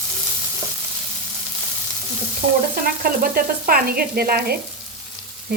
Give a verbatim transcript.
थोडंसं ना खलबत्त्यातच पाणी घेतलेलं आहे.